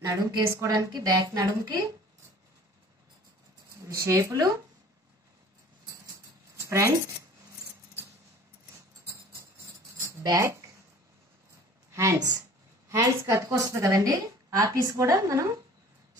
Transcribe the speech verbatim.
నడుముకి వేసుకోవడానికి బ్యాక్ నడుముకి షేపులు ఫ్రంట్ బ్యాక్ హ్యాండ్స్ హ్యాండ్స్ కత్తుకొస్తుంది కదండి ఆ పీస్ కూడా మనం